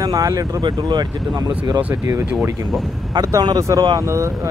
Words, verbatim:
നാല് litre petrol അടിച്ചിട്ട് നമ്മൾ സീറോ സെറ്റ് ചെയ്ത് വെച്ച് ഓടിക്കുമ്പോൾ അടുത്ത തവണ റിസർവ് ആകുന്നത്